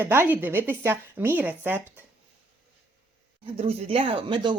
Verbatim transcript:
Далі дивитися мій рецепт. Друзі, для медового